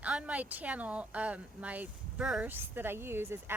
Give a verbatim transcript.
On my channel, um, my verse that I use is